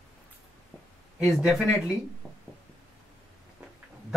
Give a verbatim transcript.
is definitely